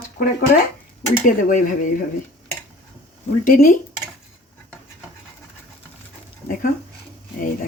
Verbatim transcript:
করে করে উল্টে দেবো এইভাবে এইভাবে উল্টে নিই। দেখো এই